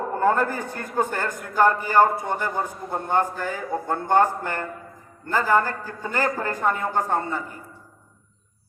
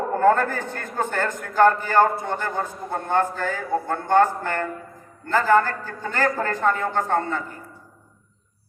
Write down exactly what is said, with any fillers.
उन्होंने भी इस चीज को सहर स्वीकार किया और चौदह वर्ष को वनवास गए और वनवास में न जाने कितने परेशानियों का सामना किया।